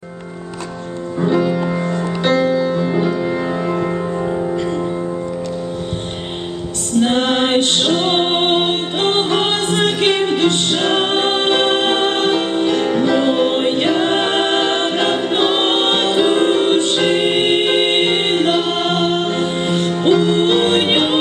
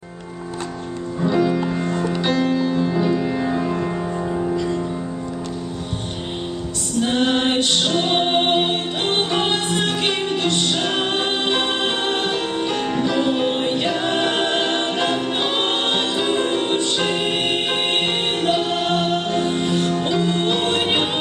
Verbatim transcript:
Знайшов того, за ким душа моя давно тужила.